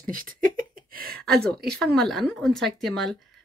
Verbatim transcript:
nicht. Also, ich fange mal an und zeige dir mal,